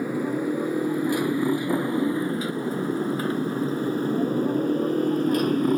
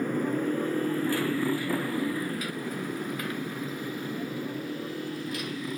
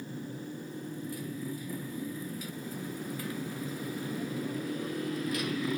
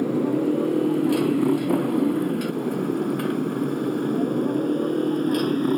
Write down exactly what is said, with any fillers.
(no speech)